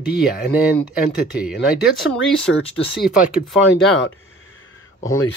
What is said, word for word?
idea, an entity. And I did some research to see if I could find out. Only